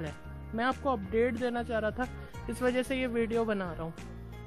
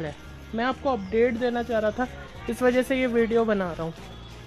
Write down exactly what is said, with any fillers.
मैं आपको अपडेट देना चाह रहा था, इस वजह से ये वीडियो बना रहा हूँ।